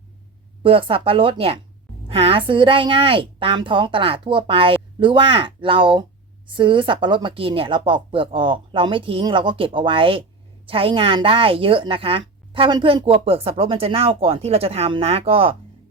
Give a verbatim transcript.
เปลือกสับปะรดเนี่ยหาซื้อได้ง่ายตามท้องตลาดทั่วไปหรือว่าเราซื้อสับปะรดมากินเนี่ยเราปอกเปลือกออกเราไม่ทิ้งเราก็เก็บเอาไว้ใช้งานได้เยอะนะคะถ้าเพื่อนๆกลัวเปลือกสับปะรดมันจะเน่าก่อนที่เราจะทำนะก็